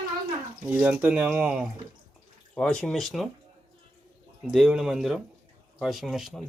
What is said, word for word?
ఇదంతానేమో washing machine, దేవుని మందిరం washing machine,